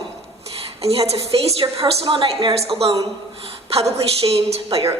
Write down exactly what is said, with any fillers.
and you had to face your personal nightmares alone, publicly shamed by your